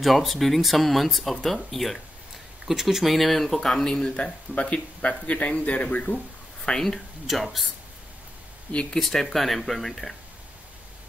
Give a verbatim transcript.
Jobs during some months of the year, कुछ कुछ महीने में उनको काम नहीं मिलता है, बाकी बाकी के time they are able to find jobs. ये किस टाइप का अनएम्प्लॉयमेंट है?